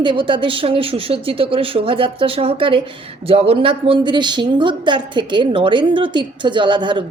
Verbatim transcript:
দেবতাদের সঙ্গে সুসজ্জিত করে শোভাযাত্রা সহকারে জগন্নাথ মন্দিরের সিংহদ্বার থেকে নরেন্দ্র তীর্থ জলাধার